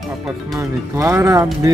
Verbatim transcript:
Apartmani Klara.